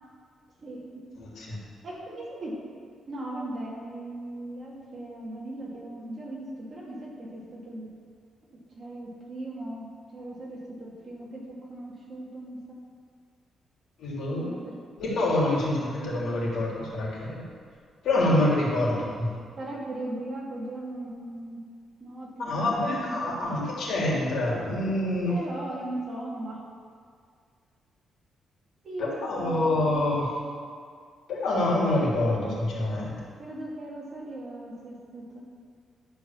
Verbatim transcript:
Sì. E mi senti... No, vabbè, le altre a Vanilla le avevo già visto, però mi sa che sei stato il... cioè, il primo, cioè Rosario è stato il primo che ti ho conosciuto, mi sa. Dico, ricordo, sì, sì, aspetta che me lo ricordo, sarà che... Però non me lo ricordo. Sarà che eri ubriaco già, non, no, ti No, vabbè, ricordi? no, no, che c'entra? Mm, Però, insomma, sì, però però, però no, non me lo ricordo, sinceramente. credo che Rosario sia stata.